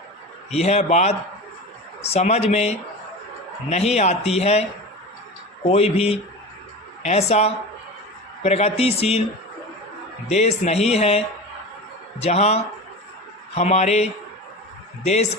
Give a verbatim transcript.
यह बात समझ में नहीं आती है। कोई भी ऐसा प्रगतिशील देश नहीं है जहां हमारे देश